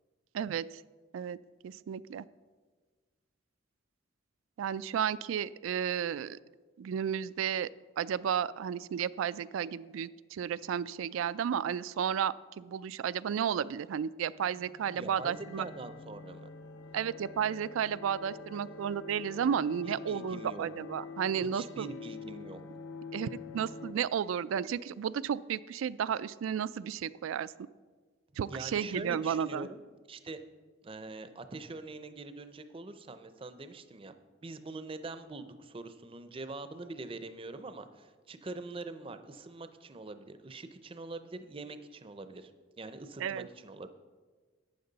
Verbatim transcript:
Evet, evet, kesinlikle. Yani, şu anki, eee, günümüzde acaba, hani, şimdi yapay zekâ gibi büyük çığır açan bir şey geldi ama, hani, sonraki buluş acaba ne olabilir? Hani, yapay zekâyla Yapay bağdaştırmak zekâdan sonra mı? Evet, yapay zekâyla bağdaştırmak zorunda değiliz ama ne Hiç bilgim olurdu yok. acaba? Hani, nasıl Hiçbir bilgim yok. Evet, nasıl, ne olurdu? Hani, çünkü bu da çok büyük bir şey. Daha üstüne nasıl bir şey koyarsın? Çok Yani, şey şöyle geliyor bana da. düşünüyorum, işte, eee, ateş örneğine geri dönecek olursam ve sana demiştim ya, "Biz bunu neden bulduk?" sorusunun cevabını bile veremiyorum ama çıkarımlarım var. Isınmak için olabilir, ışık için olabilir, yemek için olabilir. Yani ısıtmak Evet. için olabilir.